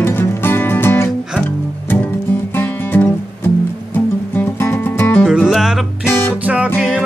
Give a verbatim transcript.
Heard a lot of people talking